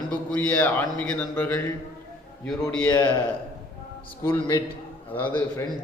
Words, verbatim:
அன்புக்குரிய ஆன்மீக நண்பர்கள், இவருடைய ஸ்கூல்மேட், அதாவது ஃப்ரெண்ட்